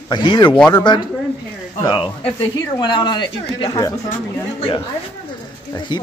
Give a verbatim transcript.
A yeah. heated waterbed? No. If the heater went out on it, you could get hypothermia. Yeah. yeah. A heated